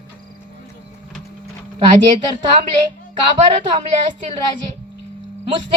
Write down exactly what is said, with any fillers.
राजे तर थांबले. का बरं थांबले असतील राजे? मुस्ते